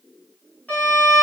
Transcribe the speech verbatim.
(no speech)